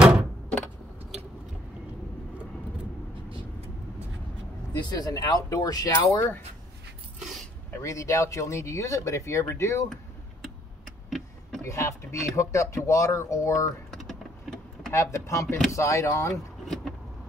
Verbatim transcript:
This is an outdoor shower. I really doubt you'll need to use it, but if you ever do, you have to be hooked up to water or have the pump inside on.